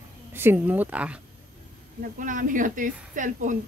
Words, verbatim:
Sinmut ah. Nagpo na kami nga ito yung cellphone